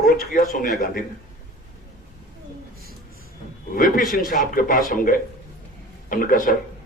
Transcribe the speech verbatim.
Approach किया सोनिया गांधी ने। VP Singh साहब के पास हम गए, हमने कहा सर